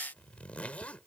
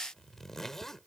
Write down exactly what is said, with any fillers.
(no speech)